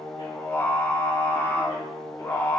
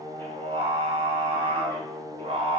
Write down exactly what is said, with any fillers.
(no speech)